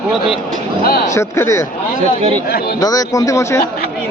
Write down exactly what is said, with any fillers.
शेतकरी आहे शेतकरी दादा, एक कोणती म्हशी आहे?